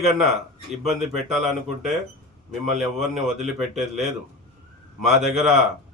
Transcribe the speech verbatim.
కన్నా ఇబ్బంది పెట్టాలనుకుంటే మిమ్మల్ని ఎవరిని వదిలిపెట్టేది లేదు. మా దగ్గర